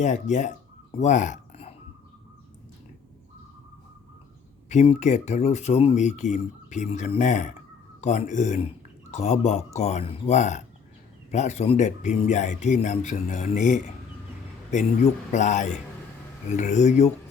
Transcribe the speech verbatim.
แยกแยะว่าพิมพ์เกตทะลุซุ้มมีกี่พิมพ์กันแน่ก่อนอื่นขอบอกก่อนว่าพระสมเด็จพิมพ์ใหญ่ที่นำเสนอนี้เป็นยุคปลายหรือยุค